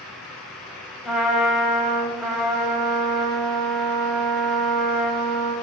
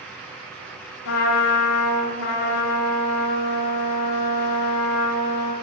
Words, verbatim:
(no speech)